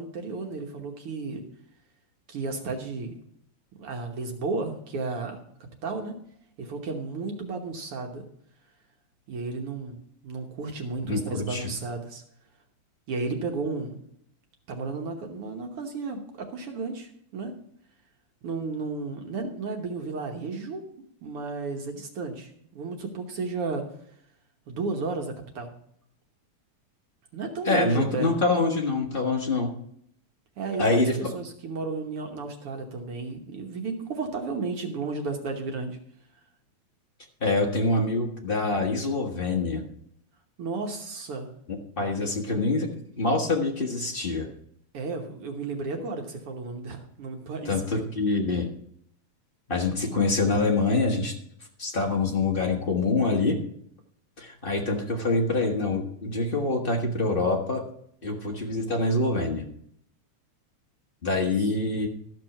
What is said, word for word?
anterior, né? Ele falou que, que a cidade, a Lisboa, que é a capital, né? Ele falou que é muito bagunçada. E aí ele não, não curte muito as Não cidades curte. bagunçadas. E aí ele pegou um. Tá morando numa, numa, numa casinha aconchegante, né? Num, num, não é, não é bem o vilarejo, mas é distante. Vamos supor que seja duas horas da capital. Não é tão É, longe não, não até. tá longe não, não tá longe não. É, eu Aí conheço ele falou, pessoas que moram em- na Austrália também e vivem confortavelmente longe da cidade grande. é, eu tenho um amigo da Eslovênia, Nossa! um país assim que eu nem mal sabia que existia. É, eu me lembrei agora que você falou o nome, da- o nome do país. Tanto que a gente se conheceu na Alemanha, a gente estávamos num lugar em comum ali. Aí tanto que eu falei pra ele, não, o dia que eu voltar aqui pra Europa, eu vou te visitar na Eslovênia. Daí